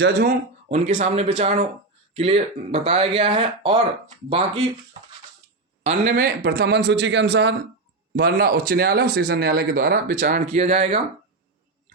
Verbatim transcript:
जज हूं, उनके सामने विचारणों के लिए बताया गया है। और बाकी अन्य में प्रथम अनुसूची के अनुसार वरना उच्च न्यायालय और सेशन न्यायालय के द्वारा विचारण किया जाएगा।